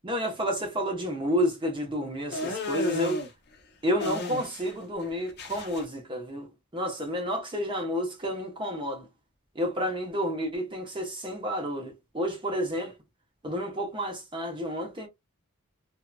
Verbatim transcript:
Não, eu ia falar, você falou de música, de dormir, essas coisas, eu, eu não consigo dormir com música, viu? Nossa, menor que seja a música, me incomoda. Eu, pra mim, dormir tem que ser sem barulho. Hoje, por exemplo, eu dormi um pouco mais tarde ontem,